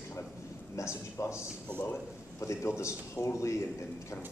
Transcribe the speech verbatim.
kind of message bus below it, but they built this totally and, and kind of